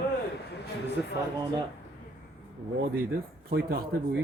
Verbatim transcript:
Bizi Farg'ona vodiyda poytaxti bo'yi